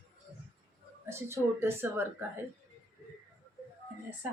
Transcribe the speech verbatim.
असे छोटंसं वर्क आहे आणि असं